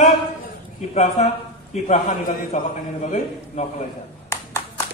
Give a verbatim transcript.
Kiprasa, kiprahan ingkang dicapaken nggih nggih napa